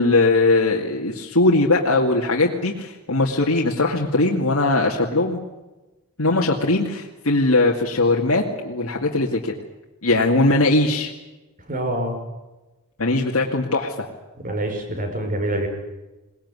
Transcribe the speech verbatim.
السوري بقى والحاجات دي. هم السوريين الصراحه شاطرين، وانا اشهد لهم ان هم شاطرين في ال- في الشاورمات والحاجات اللي زي كده يعني. والمناقيش، اه. المناقيش بتاعتهم تحفه. المناقيش بتاعتهم جميلة جدا.